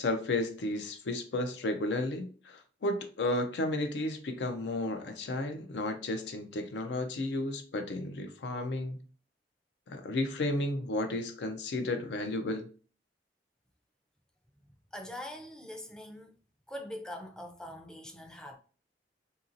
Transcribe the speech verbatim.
surface these whispers regularly, would uh, communities become more agile, not just in technology use, but in reforming, uh, reframing what is considered valuable? Agile listening could become a foundational habit.